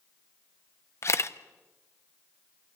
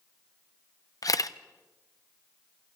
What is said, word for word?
(no speech)